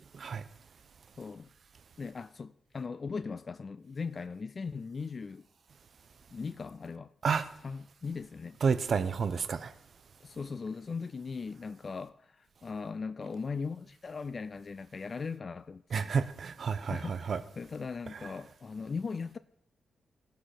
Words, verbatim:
はい。そうで、あ、そ、あの、覚えてますか、その前回のにせんにじゅうにか、あれは。あ、さん、にですよね。ドイツ対日本ですかね。そうそうそう。で、その時になんか、あー、なんかお前日本人だろみたいな感じでなんかやられるかなって思ってたんですよ。はいはいはいはい。でただなんか、あの、日本やった